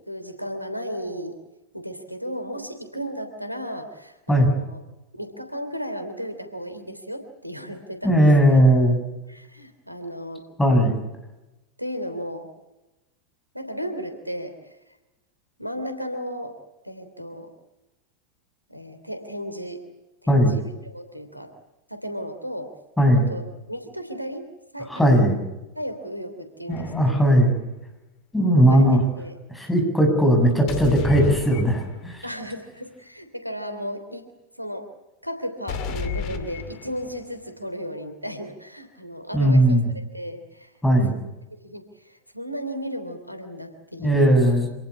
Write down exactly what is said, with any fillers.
時間がないんですけど、もし行くんだったら、はい、みっかかんくらいは見といた方がいいですよって言われてたんです。えー、あの、はい。というのも、なんかルーブルって真ん中の、えーとえー、て展示、展示というか、建物と、はい、右と左、はい、左翼、右翼っていうんですか、あ、はい。うん、あの、一個一個がめちゃくちゃでかいですよね。だからもういその各パートで一日ずつ取るようにみたいなあの後書きさせて、はい。そんなに見るものあるんだなっていう。えー